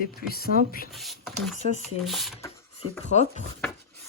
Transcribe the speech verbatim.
C'est plus simple, comme ça c'est propre.